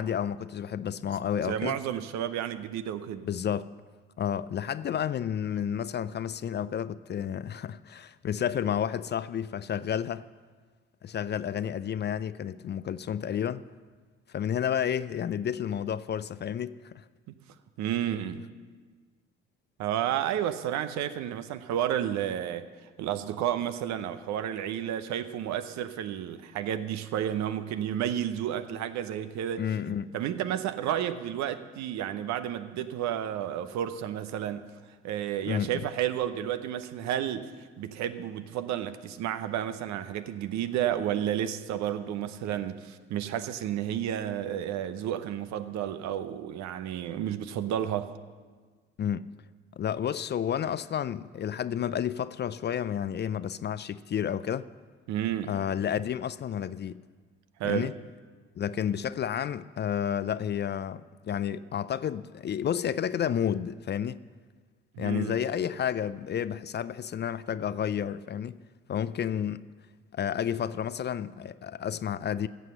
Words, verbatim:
عادي او ما كنتش بحب اسمعه قوي او زي كده. معظم الشباب يعني الجديدة وكده. بالظبط. اه لحد بقى من من مثلا خمس سنين او كده كنت مسافر مع واحد صاحبي فشغلها، شغل اغاني قديمه يعني كانت ام كلثوم تقريبا. فمن هنا بقى ايه يعني اديت للموضوع فرصه، فاهمني؟ امم هو ايوه الصراحه أنا شايف ان مثلا حوار ال- الاصدقاء مثلا او حوار العيله شايفه مؤثر في الحاجات دي شويه، ان هو ممكن يميل ذوقك لحاجه زي كده. امم طب انت مثلا رايك دلوقتي يعني بعد ما اديتها فرصه مثلا، آه، يعني شايفها حلوه ودلوقتي مثلا هل بتحب وبتفضل انك تسمعها بقى مثلا عن الحاجات الجديده، ولا لسه برضو مثلا مش حاسس ان هي آه، ذوقك المفضل او يعني مش بتفضلها؟ امم لا بص، هو انا اصلا لحد ما بقالي فتره شويه ما- يعني ايه ما بسمعش كتير او كده. امم آه لا قديم اصلا ولا جديد، حلو. فاهمني؟ لكن بشكل عام آه لا هي يعني اعتقد، بص هي كده كده مود، فاهمني؟ يعني زي اي حاجه ايه بح- ساعات بحس ان انا محتاج اغير، فاهمني؟ فممكن آه، اجي فتره مثلا اسمع قديم